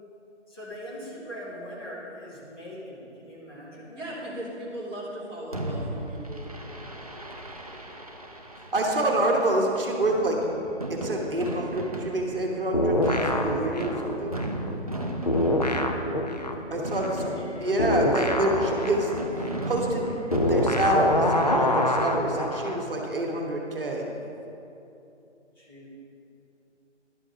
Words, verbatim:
So the Instagram winner is Megan. Can you imagine? Yeah, because people love to follow wealthy people. I saw an article. Isn't she worth like it said eight hundred? She makes eight hundred thousand a year or something. I saw this. Yeah, they, they, they posted their salaries, all of their salaries, and she was like eight hundred k.